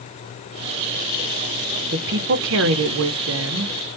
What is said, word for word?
The people carried it with them.